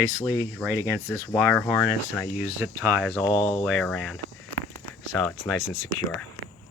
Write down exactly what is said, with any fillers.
nicely right against this wire harness, and I use zip ties all the way around, so it's nice and secure.